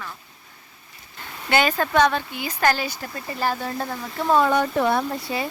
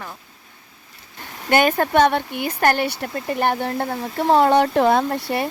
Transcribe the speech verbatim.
Guys, അപ്പോൾ അവർക്ക് ഈ സ്ഥലം ഇഷ്ടപ്പെട്ടില്ല, അതുകൊണ്ട് നമുക്ക് മോളോട്ട് പോവാം. പക്ഷേ